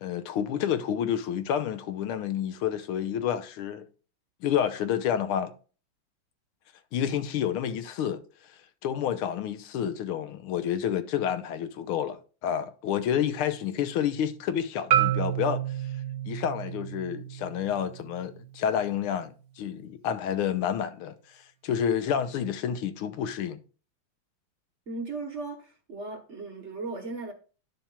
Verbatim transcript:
呃，徒步这个徒步就属于专门的徒步。那么你说的所谓一个多小时，一个多小时的这样的话，一个星期有那么一次，周末找那么一次，这种我觉得这个这个安排就足够了啊。我觉得一开始你可以设立一些特别小的目标，不要一上来就是想着要怎么加大用量，就安排的满满的，就是让自己的身体逐步适应。嗯，就是说我，嗯，比如说我现在的。